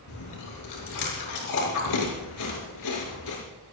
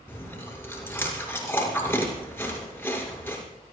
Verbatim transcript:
(no speech)